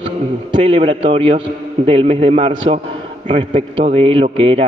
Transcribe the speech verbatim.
celebratorios del mes de marzo respecto de lo que era